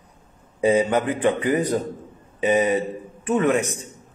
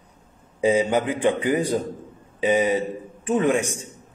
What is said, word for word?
euh, ma brute aqueuse, euh, tout le reste.